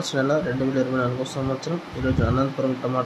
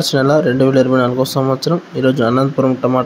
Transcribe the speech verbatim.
నెల రెండు వేల ఇరవై నాలుగో సంవత్సరం. ఈరోజు అనంతపురం టమాటా